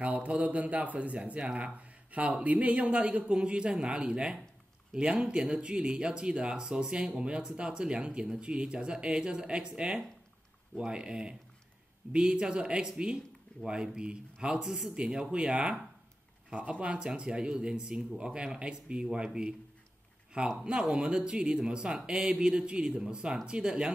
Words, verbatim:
好，偷偷跟大家分享一下啊。好，里面用到一个工具在哪里呢？两点的距离要记得啊。首先我们要知道这两点的距离，假设 A 叫做 X A、Y A，B 叫做 X B、Y B。好，知识点要会啊。好，要不然讲起来又有点辛苦 ，OK 吗 ？X B、Y B。好，那我们的距离怎么算 ？A、B 的距离怎么算？记得两。